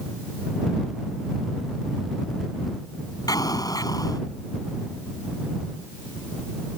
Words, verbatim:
(no speech)